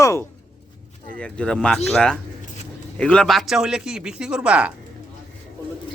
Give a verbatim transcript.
এই যে একজোড়া মাকড়া, এগুলা বাচ্চা হইলে কি বিক্রি করবা?